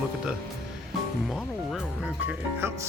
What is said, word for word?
Look at the model railroad. Okay, outside.